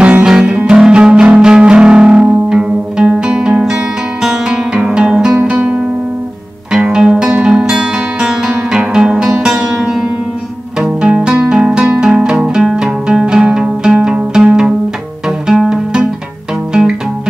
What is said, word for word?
(no speech)